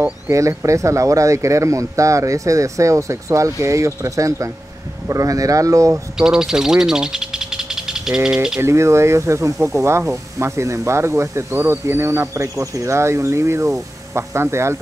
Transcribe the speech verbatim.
que él expresa a la hora de querer montar, ese deseo sexual que ellos presentan. Por lo general los toros cebuinos, eh, el líbido de ellos es un poco bajo, mas sin embargo este toro tiene una precocidad y un líbido bastante alto.